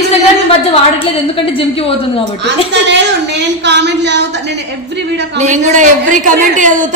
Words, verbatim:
మధ్య వాడట్లేదు ఎందుకంటే జిమ్ కి పోతుంది కాబట్టి. నేను కామెంట్ నేను ఎవ్రీ వీడియో నేను కూడా ఎవ్రీ కామెంట్ చదువుతా.